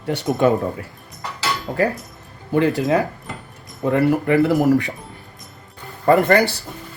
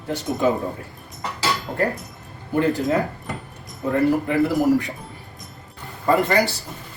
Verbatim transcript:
Just cook ஆகட்டும் அப்படி. Okay, மூடி வச்சுருங்க ஒரு ரெண்டு ரெண்டு மூணு நிமிஷம். பாருங்கள் ஃப்ரெண்ட்ஸ்,